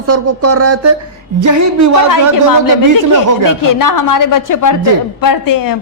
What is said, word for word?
Sir को कर रहे थे, यही विवाद दोनों के बीच में हो गया। देखिए ना, हमारे बच्चे पढ़ते पढ़ते